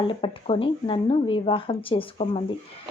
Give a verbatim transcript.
కాళ్ళు పట్టుకొని నన్ను వివాహం చేసుకోమంది.